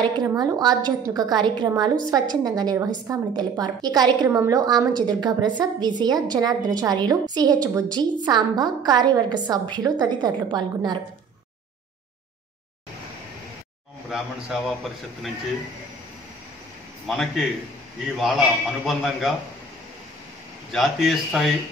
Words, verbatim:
కార్యక్రమాలు ఆధ్యాత్మిక కార్యక్రమాలు స్వచ్ఛందంగా నిర్వహిస్తామని తెలిపారు. ఈ కార్యక్రమంలో ఆమంచి దుర్గాప్రసాద్, విజయ, జనార్దనాచార్యులు, సిహెచ్ బుజ్జి, సాంబా, కార్యవర్గ సభ్యులు తదితరులు పాల్గొన్నారు. బ్రాహ్మణ సేవా పరిషత్ నుంచి మనకి ఇవాళ అనుబంధంగా జాతీయ స్థాయి